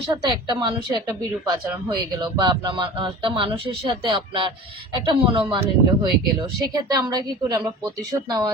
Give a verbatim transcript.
সাথে একটা মানুষের একটা বিরূপ আচরণ হয়ে গেল বা আপনার একটা মানুষের সাথে আপনার একটা মনোমালিন্য হয়ে গেল, সেক্ষেত্রে আমরা কি করি, আমরা প্রতিশোধ নেওয়া